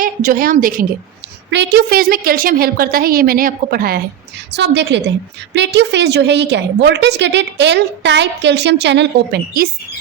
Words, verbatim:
जो है हम देखेंगे। प्लेटिव फेज में कैल्शियम हेल्प करता है, ये मैंने आपको पढ़ाया है। सो आप देख लेते हैं। प्लेटिव फेज जो है ये क्या है, voltage gated L type calcium channel open. इस